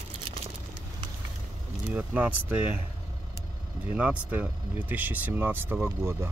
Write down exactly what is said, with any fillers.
девятнадцатое двенадцатое две тысячи семнадцатого года.